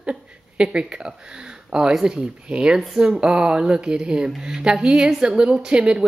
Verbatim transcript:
Here we go. Oh, isn't he handsome? Oh, look at him. Now, he is a little timid